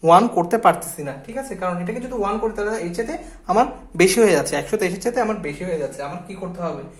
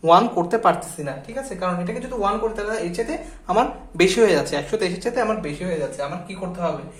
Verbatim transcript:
One করতে পারতেছি না, ঠিক আছে, কারণ এটাকে যদি ওয়ান করতে এর চাইতে আমার বেশি হয়ে যাচ্ছে, একশো তেইশের চাইতে আমার বেশি হয়ে যাচ্ছে। আমার কি করতে হবে,